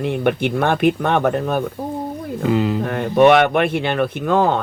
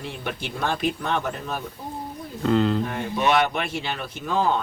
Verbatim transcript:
นี่บัดกินมาพิษมาบัดน้อยบัดโอ้ยเพราะว่าบ่ได้คิดหยังดอกคิดง้อ